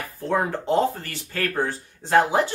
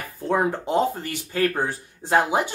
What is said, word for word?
formed off of these papers is that legislation